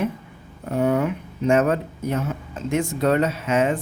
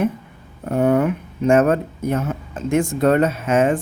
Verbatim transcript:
never यहाँ this girl has